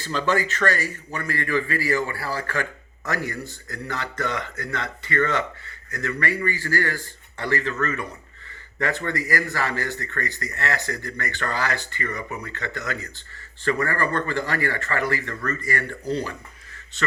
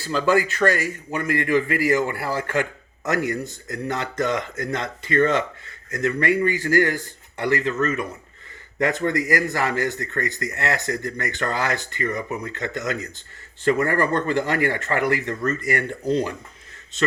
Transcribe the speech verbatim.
So my buddy Trey wanted me to do a video on how I cut onions and not uh, and not tear up. And the main reason is I leave the root on. That's where the enzyme is that creates the acid that makes our eyes tear up when we cut the onions. So whenever I'm working with the onion, I try to leave the root end on. So